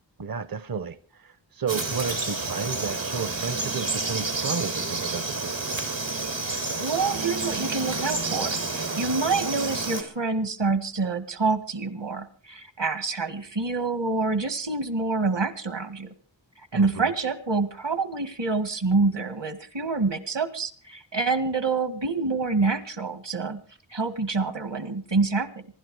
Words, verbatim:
Yeah, definitely. So, what are some signs that show a friendship is becoming stronger because of empathy? Well, here's what you can look out for. You might notice your friend starts to talk to you more, asks how you feel, or just seems more relaxed around you. And the Hmm. friendship will probably feel smoother with fewer mix ups, and it'll be more natural to help each other when things happen.